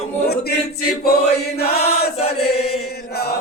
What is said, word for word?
మూతిచ్చిపోయినా సరే